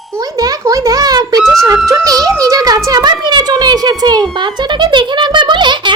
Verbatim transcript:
ওই দেখ ওই দেখ পেঁচে শাকচুন্নি নিজের গাছে আবার ফিরে চলে এসেছে। বাচ্চাটাকে দেখে রাখবে বলে